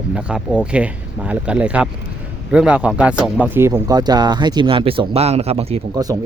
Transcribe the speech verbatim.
นะครับโอเคมาแล้วกันเลยครับเรื่องราวของการส่งบางทีผมก็จะให้ทีมงานไปส่งบ้างนะครับบางทีผมก็ส่ง